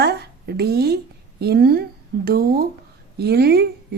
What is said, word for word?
D இன் து இல்